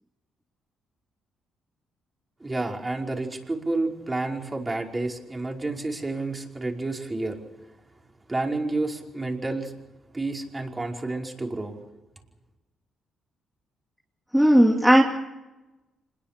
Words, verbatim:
Yeah, and the rich people plan for bad days. Emergency savings reduce fear. Planning gives mental peace and confidence to grow. Hmm, and